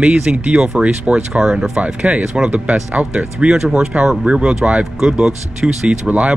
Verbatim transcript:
Amazing deal for a sports car under five K. It's one of the best out there. three hundred horsepower, rear wheel drive, good looks, two seats, reliable.